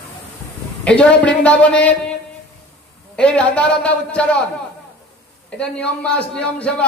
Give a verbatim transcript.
এইজন্য বৃন্দাবনের এই রাধা রাধা উচ্চারণ, এটা নিয়ম মাস, নিয়ম সেবা।